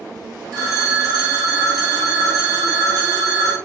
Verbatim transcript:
(no speech)